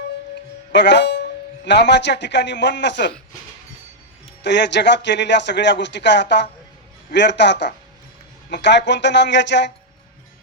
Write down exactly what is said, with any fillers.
बघा, नामाच्या ठिकाणी मन नसल तर या जगात केलेल्या सगळ्या गोष्टी काय होता? व्यर्थ होता. मग काय कोणतं नाम घ्यायचे आहे?